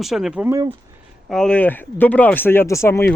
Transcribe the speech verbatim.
Ще не помив, але добрався я до самої